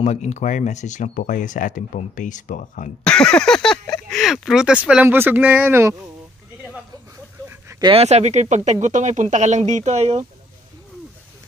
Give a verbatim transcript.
mag-inquire, message lang po kayo sa ating pong Facebook account. Prutas palang busog na yan, oh. Kaya nga sabi ko, pag taggutom ay punta ka lang dito, ayo.